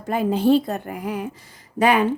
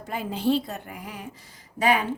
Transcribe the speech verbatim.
apply नहीं कर रहे हैं, देन